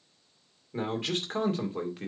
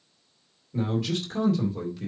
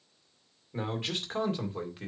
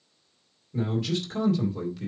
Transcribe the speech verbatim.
Now just contemplate the